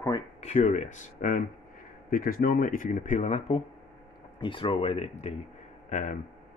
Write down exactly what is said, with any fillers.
quite curious, um, because normally if you're going to peel an apple, you throw away the, the um,